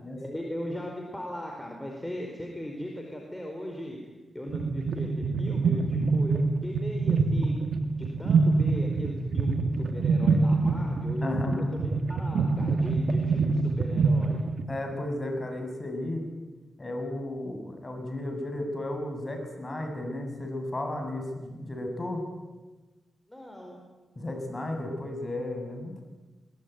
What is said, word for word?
Eu já vi falar, cara, mas você, você acredita que até hoje eu não assisti esse filme? Eu, tipo, eu fiquei meio assim, de tanto ver aqueles filmes de super-herói da Marvel, uhum. eu tô meio parado, cara, de, de filme de super-herói. É, pois é, cara, esse aí é o, é o, o diretor, é o Zack Snyder, né? Você já ouviu falar nesse diretor? Não. Zack Snyder, pois é,